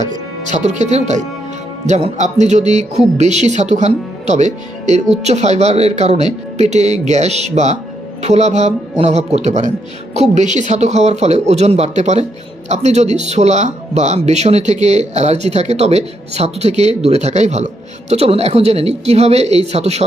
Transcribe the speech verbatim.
থাকে, ছাতুর ক্ষেত্রেও তাই। যেমন আপনি যদি খুব বেশি ছাতু খান তবে এর উচ্চ ফাইবারের কারণে পেটে গ্যাস বা ফোলাভাব অনুভব করতে পারেন। খুব বেশি ছাতু খাওয়ার ফলে ওজন বাড়তে পারে। আপনি যদি ছোলা বা বেসনে থেকে অ্যালার্জি থাকে তবে ছাতু থেকে দূরে থাকাই ভালো। তো চলুন এখন জেনে নিই কীভাবে এই ছাতু